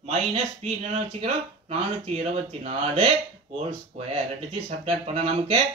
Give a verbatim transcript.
minus B என்ன வச்சுக்கிறோம் நானூற்றி இருபத்தி நாலு ஹோல் ஸ்கொயர் ரெண்டுத்தையும் சப்ட்ராக்ட் பண்ண நமக்கு